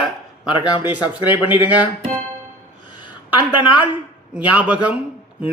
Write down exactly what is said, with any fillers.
மறக்காம அப்படியே சப்ஸ்கிரைப் பண்ணிடுங்க. அந்த நாள் ஞாபகம்